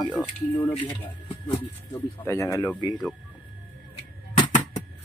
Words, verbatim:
Yo. Kita jangan lobby duk.